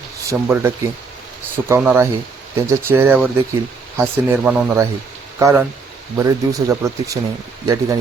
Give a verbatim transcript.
शंभर टक्के सुकावणार आहे, त्यांच्या चेहऱ्यावर देखील हास्य निर्माण होणार आहे. कारण बरेच दिवसाच्या प्रतीक्षेने या ठिकाणी